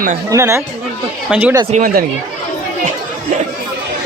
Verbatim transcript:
ఉన్నానా మంచిగా ఉంటుంది శ్రీమంతానికి